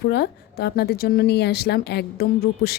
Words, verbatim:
পুরা। তো আপনাদের জন্য নিয়ে আসলাম একদম রূপসী